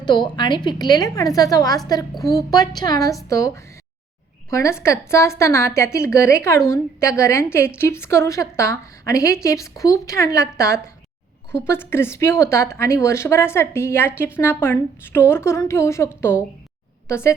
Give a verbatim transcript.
तो आणि पिकलेल्या फणसाचा वास तर खूपच छान असतो। फणस कच्चा असताना त्यातील गरे काढून त्या गऱ्यांचे चिप्स करू शकता आणि हे चिप्स खूप छान लागतात, खूपच क्रिस्पी होतात आणि वर्षभरासाठी या चिप्सना आपण स्टोअर करून ठेवू शकतो। तसेच